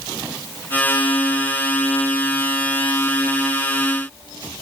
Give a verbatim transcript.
(no speech)